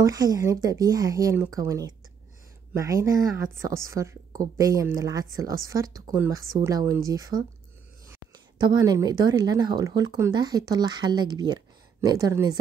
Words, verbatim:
اول حاجة هنبدأ بيها هي المكونات. معانا عدس اصفر، كوباية من العدس الاصفر تكون مغسولة ونضيفة. طبعا المقدار اللي انا هقوله لكم ده هيطلع حلة كبيرة، نقدر نزود